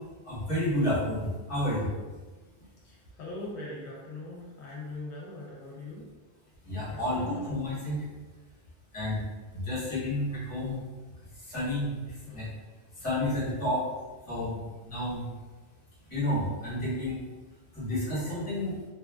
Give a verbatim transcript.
A very good afternoon. How are you? Hello, very good afternoon. I'm doing well. What about you? Yeah, all good from my side. And just sitting at home, sunny, it's like sun is at the top. So now, you know, I'm thinking to discuss something